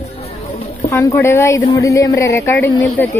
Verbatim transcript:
ಹಂಗ್ ಹೊಡೆದ ಇದನ್ನ ಹೊಡಿಲಿ ಅಂದ್ರೆ ರೆಕಾರ್ಡಿಂಗ್ ನಿಲ್ತೈತಿ.